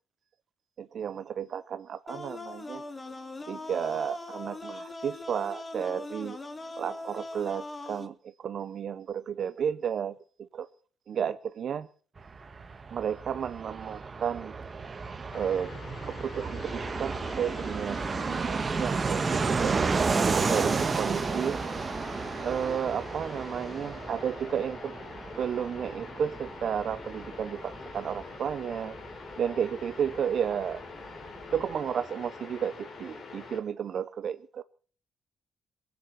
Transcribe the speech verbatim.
Itu yang menceritakan apa namanya tiga anak mahasiswa dari latar belakang ekonomi yang berbeda-beda gitu, hingga akhirnya mereka menemukan eh, kebutuhan pendidikan sesuai dengan yang dari kondisi eh, apa namanya ada juga yang sebelumnya itu secara pendidikan dipaksakan orang tuanya dan kayak gitu itu itu ya cukup menguras emosi juga sih di, di film itu menurutku kayak gitu.